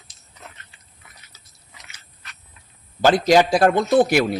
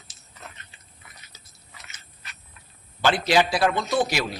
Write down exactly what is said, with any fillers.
বাড়ির কেয়ারটেকার বলতেও কেউ নেই।